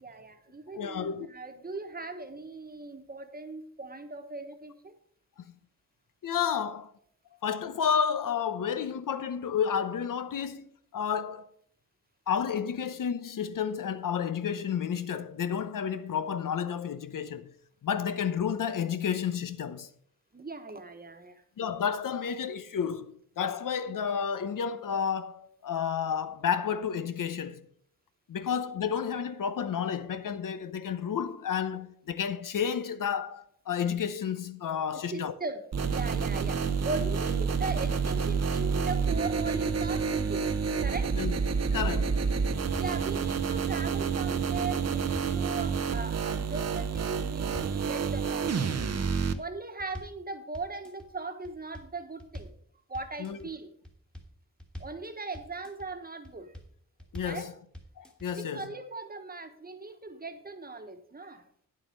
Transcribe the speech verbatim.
Yeah, yeah. Even Yeah. in, uh, do you have any important point of education? Yeah. First of all, uh, very important to uh, do you notice uh, our education systems and our education minister, they don't have any proper knowledge of education, but they can rule the education systems. Yeah, yeah, yeah, yeah. Yeah, that's the major issues. That's why the Indian uh, uh, backward to education, because they don't have any proper knowledge. They can they, they can rule and they can change the uh, education uh, The system. system. Yeah, yeah, yeah. Only the education in the phone only is not sufficient. Correct? Correct. Yeah, we need to travel somewhere. We need to uh, observe the things. We need to get the knowledge. Only having the board and the chalk is not the good thing. What I Mm, feel. Only the exams are not good. yes, Correct? yes, It's yes. only for the maths. We need to get the knowledge, no?